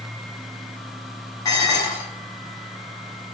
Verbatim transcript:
(no speech)